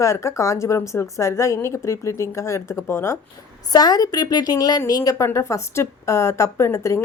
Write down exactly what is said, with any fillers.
இருக்க காஞ்சிபுரம் சில்க் சாரீ தான் இன்றைக்கி ப்ரீ ப்ளீட்டிங்காக எடுத்துக்க போகிறோம். சாரீ ப்ரீ ப்ளீட்டிங்கில் நீங்கள் பண்ணுற ஃபஸ்ட்டு தப்பு என்ன தெரியுங்க,